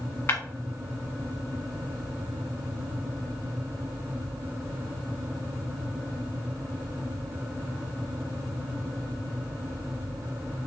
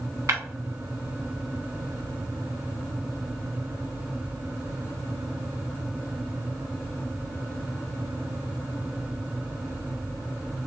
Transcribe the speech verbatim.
(no speech)